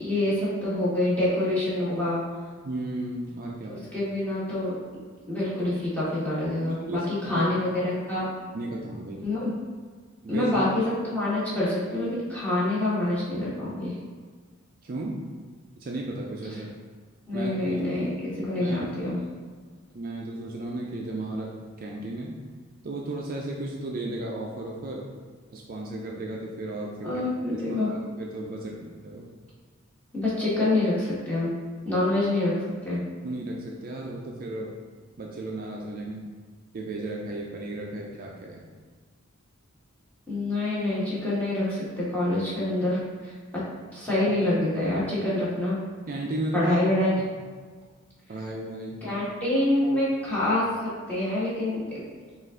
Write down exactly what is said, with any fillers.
ये सब तो हो गई, डेकोरेशन होगा। हम्म, ओके ओके। उसके बिना तो बिल्कुल ही फीका फीका लगेगा, बिल्कुल बाकी सही बात है। खाने वगैरह का। नहीं का तो हाँ बिल्कुल। मैं मैं वैसे बाकी सब तो मैनेज कर सकती हूँ, लेकिन खाने का मैनेज नहीं कर पाऊंगी। क्यों? अच्छा नहीं पता कुछ ऐसा। मैं नहीं नहीं तो नहीं, किसी को नहीं मैं जानती हूँ। मैं तो सोच रहा हूँ ना कि जब हमारा कैंटीन है तो वो थोड़ा सा ऐसे कुछ तो दे देगा, ऑफर ऑफर स्पॉन्सर कर देगा, तो फिर और फिर हाँ बढ़िया, कर देगा। हमारा फिर तो बजट बन जाएगा। बस चिकन नहीं रख सकते हम, नॉनवेज नहीं रख सकते। क्यों नहीं रख सकते यार, वो तो फिर बच्चे लोग नाराज हो जाएंगे कि वेज रखा है, ये पनीर रखा है, क्या क्या है। नहीं नहीं, चिकन नहीं रख सकते कॉलेज के अंदर। अ- सही नहीं लगेगा यार चिकन रखना। कैंटीन में तो पढ़ाई खाते वढ़ाई, हैं, पढ़ाई वढ़ाई। कैंटीन में खा सकते हैं लेकिन